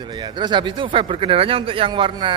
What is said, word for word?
Ya. Terus habis itu fiber kendaraannya untuk yang warna